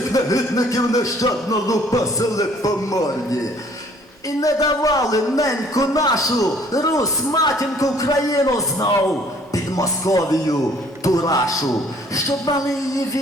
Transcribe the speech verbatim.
Гідників нещадно лупасили по морді. І не давали неньку нашу, Русь, матінку Україну знов під Московію турашу, щоб мали її